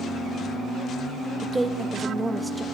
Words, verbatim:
The gate of his enormous jaw